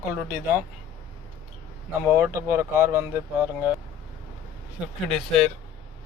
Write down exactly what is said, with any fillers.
Local duty தான். நம்ம ஓட்ட போகிற கார் வந்து பாருங்கள், ஸ்விஃப்ட் டிசைர்